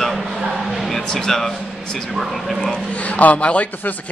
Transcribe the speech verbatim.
So, yeah, it seems, uh, it seems to be working pretty well. Um, I like the physicality.